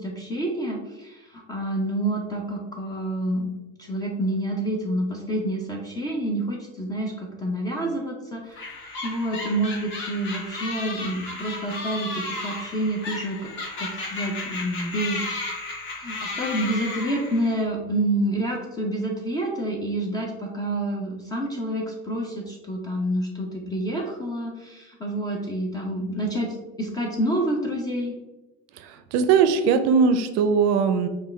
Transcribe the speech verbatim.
общения, а, но так как, а, человек мне не ответил на последнее сообщение, не хочется, знаешь, как-то навязываться. Вот, может быть, э, вообще, м, просто оставить эти сообщения тоже, как как сказать, м, без оставить безответное, м, реакцию без ответа и ждать, пока сам человек спросит, что там: "Ну что, ты приехала?" Вот, и там начать искать новых друзей. Ты знаешь, я думаю, что